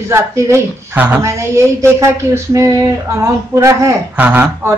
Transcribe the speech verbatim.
जाती रही। हाँ हाँ। तो मैंने यही देखा कि उसमें अमाउंट पूरा है। हाँ हाँ। और